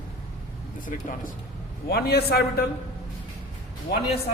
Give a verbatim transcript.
this electron is one s orbital, one s